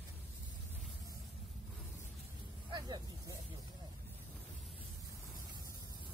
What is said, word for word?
哎呀，比前有些。